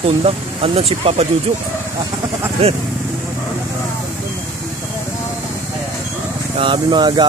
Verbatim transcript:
Tunda, andun si Papa Juju. Grabe mga